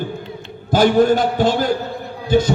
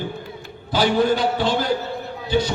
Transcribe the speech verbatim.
তাই মনে রাখতে হবে যে